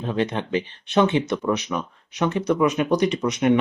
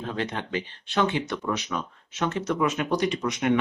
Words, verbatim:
একইভাবে থাকবে। সংক্ষিপ্ত প্রশ্ন, সংক্ষিপ্ত প্রশ্নে প্রতিটি প্রশ্নের